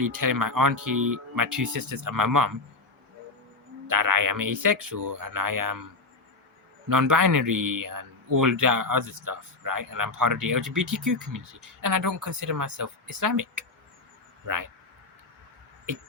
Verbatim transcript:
be telling my auntie, my two sisters, and my mom that I am asexual and I am non-binary and all that other stuff, right? And I'm part of the L G B T Q community, and I don't consider myself Islamic, right? It